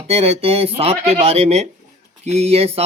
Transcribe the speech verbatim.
रहते हैं सांप के बारे में कि ये